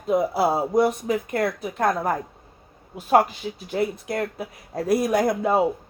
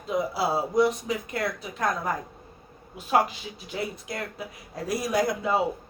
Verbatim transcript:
the uh, Will Smith character kind of like was talking shit to Jaden's character, and then he let him know